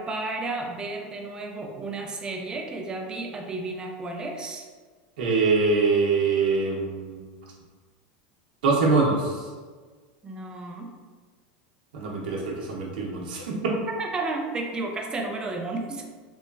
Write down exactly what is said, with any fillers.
para ver de nuevo una serie que ya vi, adivina cuál es. Eh, doce monos. No. No me interesa porque son veintiún monos. Te equivocaste de número de monos.